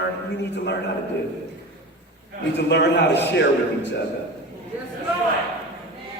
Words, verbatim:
we need to learn how to do. We need to learn how to share with each other.